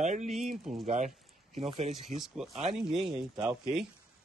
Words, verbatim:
Lugar limpo, um lugar que não oferece risco a ninguém aí, tá ok?